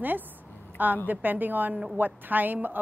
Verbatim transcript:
um, depending on what time